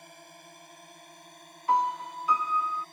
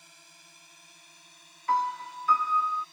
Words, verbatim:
(no speech)